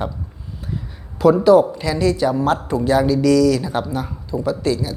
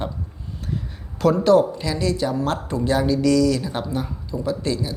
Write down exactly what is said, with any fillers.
ครับฝนตกแทนที่จะมัดถุงยางดีๆนะครับนะถุงพลาสติกเนี่ย